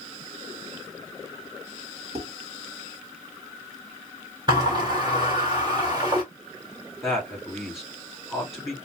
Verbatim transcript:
That, at least, ought to be